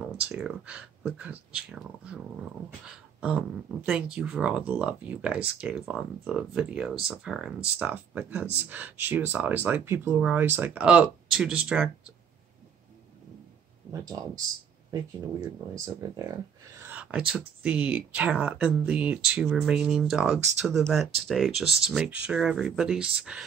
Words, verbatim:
too. The cousin channel, I don't know. Um, thank you for all the love you guys gave on the videos of her and stuff, because she was always like, people were always like, oh, too distract. My dog's making a weird noise over there. I took the cat and the two remaining dogs to the vet today just to make sure everybody's